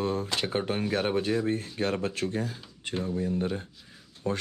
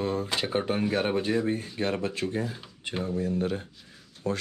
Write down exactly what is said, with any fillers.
Checkout time ग्यारह बजे, अभी ग्यारह बज चुके हैं। चिराग भाई अंदर है।